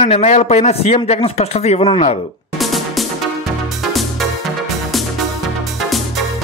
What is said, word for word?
నిర్ణయాలపైన CM Jagan స్పష్టత ఇవ్వనున్నారు.